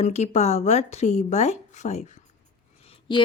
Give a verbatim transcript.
One की power three by five. ये